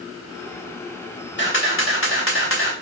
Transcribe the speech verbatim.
(no speech)